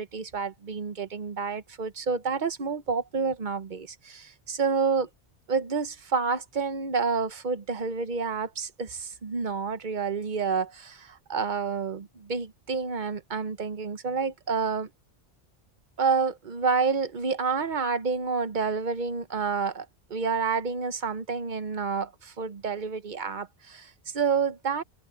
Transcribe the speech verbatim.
celebrities were been getting diet food, so that is more popular nowadays. So with this fast and uh, food delivery apps is not really a, a big thing. I'm I'm thinking so like uh, uh, while we are adding or delivering uh, we are adding uh, something in uh, food delivery app, so that